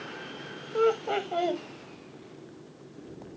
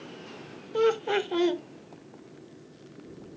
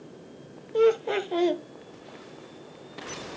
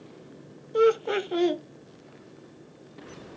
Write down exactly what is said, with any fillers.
(no speech)